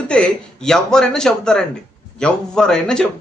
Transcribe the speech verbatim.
అయితే ఎవరైనా చెబుతారండి, ఎవరైనా చెబుతారు.